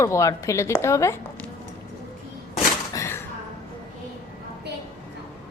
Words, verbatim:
করবো আর ফেলে দিতে হবে।